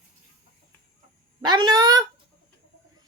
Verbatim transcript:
বাবনু